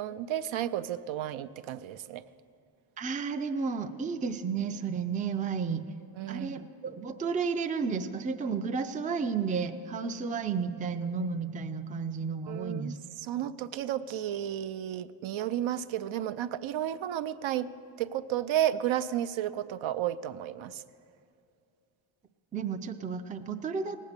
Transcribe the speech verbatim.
で、最後ずっとワインって感じですね。ああ、でもいいですね、それね、ワイン。あれ、うん。ボトル入れるんですか？それともグラスワインでハウスワインみたいの飲むみたいな感じのが多いんうん、ですか？その時々によりますけど、でもなんかいろいろ飲みたいってことでグラスにすることが多いと思います。でもちょっとわかる。ボトルだ